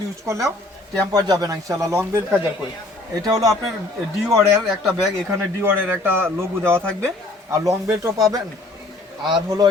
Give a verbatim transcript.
Use করলেও temper যাবে না ইনশাআল্লাহ। লং বেল কাজার কই এটা হলো আপনার ডিওয়ারের একটা ব্যাগ, এখানে ডিওয়ারের একটা লোগো দেওয়া থাকবে আর লং বেল্টও পাবেন। আর হলো